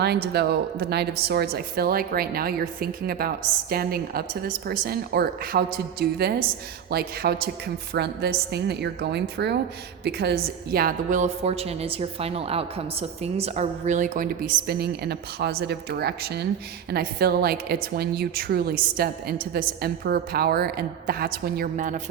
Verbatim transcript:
Though, the Knight of Swords, I feel like right now you're thinking about standing up to this person or how to do this, like how to confront this thing that you're going through, because yeah, the Wheel of Fortune is your final outcome. So things are really going to be spinning in a positive direction. And I feel like it's when you truly step into this Emperor power, and that's when you're manifesting